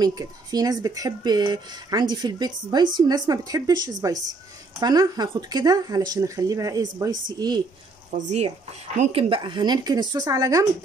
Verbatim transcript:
من كده. في ناس بتحب عندي في البيت سبايسي وناس ما بتحبش سبايسي، فانا هاخد كده علشان اخليه بقى ايه سبايسي ايه فظيع. ممكن بقى هنركن الصوص على جنب